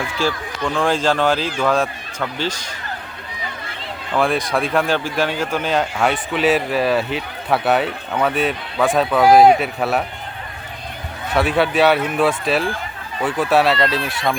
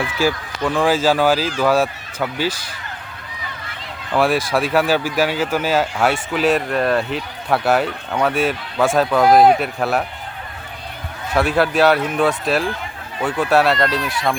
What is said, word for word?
আজকে পনেরোই জানুয়ারি দু হাজার ছাব্বিশ আমাদের স্বাধীনকান্দিয়া বিদ্যানিকেতনে হাই স্কুলের হিট থাকায় আমাদের বাছাই পাবে হিটের খেলা স্বাধীনকান্দিয়ার হিন্দু হোস্টেল ঐকতায়ন একাডেমির সামনে।